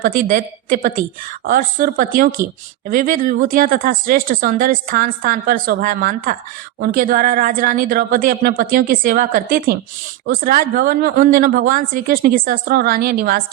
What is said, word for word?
पति दैत्यपति और सुरपतियों की विविध विभूतियां तथा श्रेष्ठ सौंदर्य स्थान स्थान पर शोभायमान था। उनके द्वारा राजरानी द्रौपदी अपने पतियों की सेवा करती थी। उस राजभवन में उन दिनों भगवान श्री कृष्ण की सहस्त्रों रानियां निवास